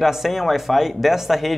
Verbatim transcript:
a senha Wi-Fi desta rede